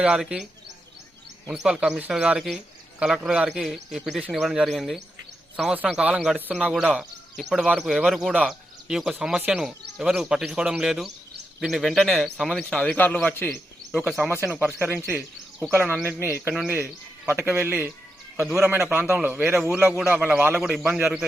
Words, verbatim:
గారికి, municipal commissioner గారికి, collector గారికి ఈ పిటిషన్ ఇవ్వడం జరిగింది. సంవత్సరం కాలం గడుస్తున్నా కూడా ఇప్పటి వరకు ఎవరు కూడా ఈ యొక్క సమస్యను ఎవరు పట్టించుకోవడం లేదు. దీన్ని వెంటనే సంబంధించిన అధికారులు వచ్చి ఈ యొక్క సమస్యను పరిష్కరించి కుక్కలను అన్నింటినీ ఇక్కడ నుండి పట్టుకు వెళ్లి ఒక దూరమైన ప్రాంతంలో వేరే ఊర్లో కూడా వాళ్ళ వాళ్ళకు కూడా ఇబ్బంది జరుగుతుంది.